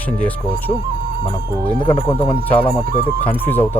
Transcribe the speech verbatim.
చేసుకోవచ్చు మనకు. ఎందుకంటే కొంతమంది చాలా మటుకు అయితే కన్ఫ్యూజ్ అవుతారు.